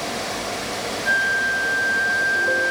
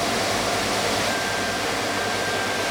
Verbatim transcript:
(no speech)